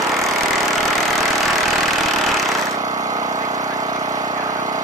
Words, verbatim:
(no speech)